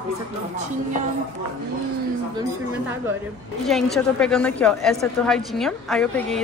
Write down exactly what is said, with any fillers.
Essa tortinha, hum, vamos experimentar agora. Gente, eu tô pegando aqui, ó, essa torradinha. Aí eu peguei